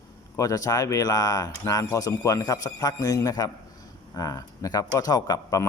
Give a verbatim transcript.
ก็จะใช้เวลานานพอสมควรนะครับสักพักหนึ่งนะครับอ่านะครับก็เท่ากับประมาณ